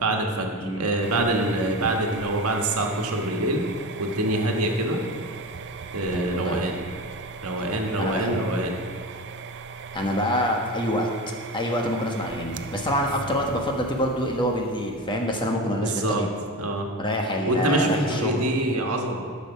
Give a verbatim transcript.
بعد الفجر، آه بعد ال بعد اللي هو بعد الساعة اتناشر بالليل والدنيا هادية كده. آه روقان روقان روقان انا روقان. انا بقى اي وقت اي وقت ممكن اسمع اغاني، بس طبعا اكتر وقت بفضل فيه برضو اللي هو بالليل، فاهم؟ بس انا ممكن البس في الطريق بالظبط اه. رايح وانت ماشي في الطريق، الشغل. دي عظمة.